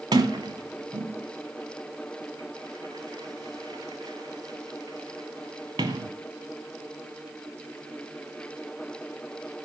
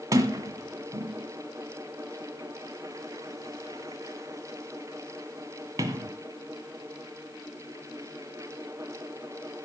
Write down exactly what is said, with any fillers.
(no speech)